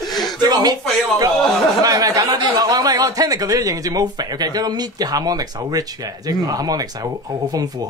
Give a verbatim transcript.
即係好肥啊嘛！唔係唔係簡單啲講，我唔係我 technical 啲形容詞冇肥 ，OK，嗰個 mid 嘅 harmonics 好 rich 嘅，即係 harmonics 好好好豐富。